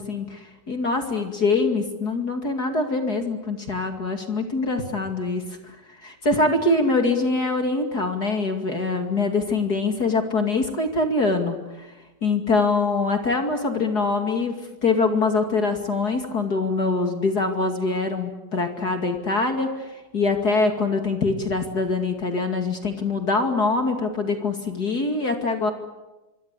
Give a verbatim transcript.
assim. E, nossa, e James não, não tem nada a ver mesmo com o Tiago. Eu acho muito engraçado isso. Você sabe que minha origem é oriental, né? Eu, é, minha descendência é japonês com italiano. Então, até o meu sobrenome teve algumas alterações quando meus bisavós vieram para cá da Itália. E até quando eu tentei tirar a cidadania italiana, a gente tem que mudar o nome para poder conseguir. E até agora